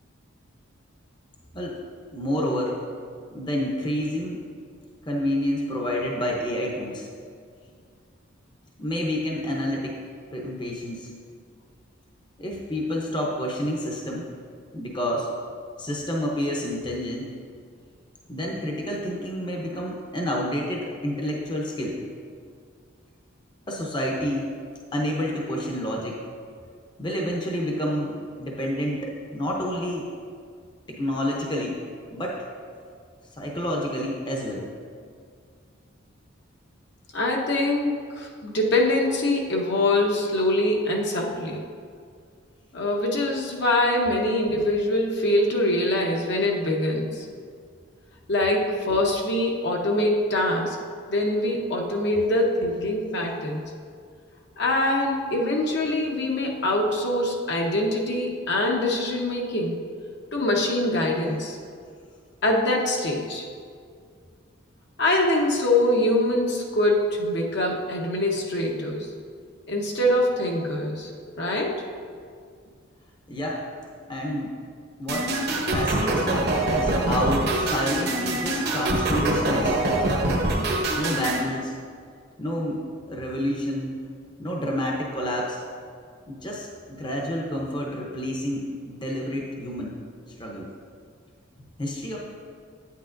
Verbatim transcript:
Well, moreover, the increasing convenience provided by A I tools may weaken analytic patience. If people stop questioning system because system appears intelligent, then critical thinking may become an outdated intellectual skill. A society unable to question logic will eventually become dependent not only technologically but psychologically as well. I think dependency evolves slowly and subtly, uh, which is why many individuals fail to realize when it begins. Like, first we automate tasks, then we automate the thinking patterns, and eventually we may outsource identity and decision making to machine guidance. At that stage, I think so humans could become administrators instead of thinkers, right? Yeah, and what fascinates me is how silently this transforms the life. No banners, no revolution, no dramatic collapse, just gradual comfort replacing deliberate human struggle. History of